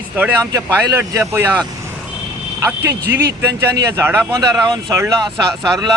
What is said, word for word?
थोडे आमचे पायलट जे पळय आहात आख्खे जिवीत तेंच्यांनी ह्या झाडां पोंदार रावन सडलां सारलां